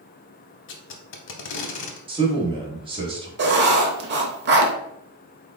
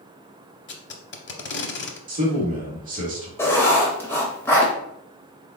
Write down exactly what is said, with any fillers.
Civil men system.